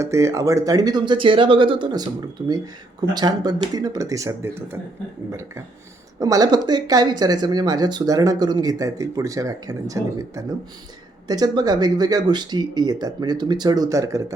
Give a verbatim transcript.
ते आवडतं आणि मी तुमचा चेहरा बघत होतो ना समोर, तुम्ही खूप छान पद्धतीनं प्रतिसाद देत होता बरं का. मला फक्त एक काय विचारायचं, म्हणजे माझ्यात सुधारणा करून घेता येतील पुढच्या व्याख्यानांच्या निमित्तानं. त्याच्यात बघा वेगवेगळ्या गोष्टी येतात, म्हणजे तुम्ही चढ उतार करता.